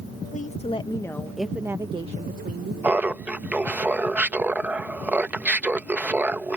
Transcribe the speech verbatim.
Please to let me know if the navigation between these... I don't need no fire starter. I can start the fire with